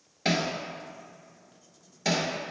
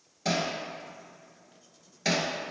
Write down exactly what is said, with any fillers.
(no speech)